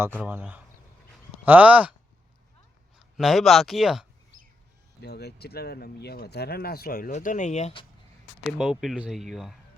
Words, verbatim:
કરવાના હા નહીં બાકી આ કેટલા નમ્યા વધારે નાસો હેલો હતો ને અહીંયા તે બહુ પેલું થઈ ગયું